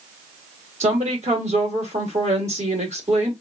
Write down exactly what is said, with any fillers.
Somebody comes over from Forensi and explain